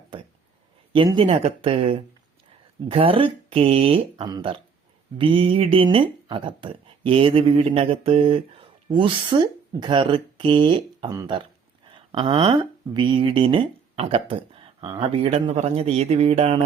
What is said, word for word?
എന്തിനകത്ത്? ഘർ കേ അന്തർ, വീടിന് അകത്ത്. ഏത് വീടിനകത്ത്? ഉസ് ഘർ കേ അന്തർ, ആ വീടിന് അകത്ത്. ആ വീടെന്ന് പറഞ്ഞത് ഏത് വീടാണ്?